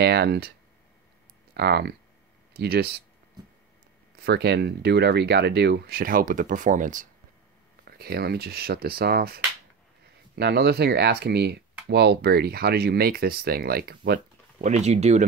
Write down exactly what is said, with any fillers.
and um, you just freaking do whatever you got to do. Should help with the performance. Okay, let me just shut this off. Now, another thing you're asking me, well, Birdie, how did you make this thing? Like, what what did you do to